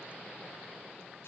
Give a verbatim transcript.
(no speech)